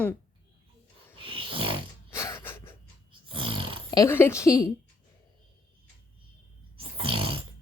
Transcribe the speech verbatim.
এগুলো কি?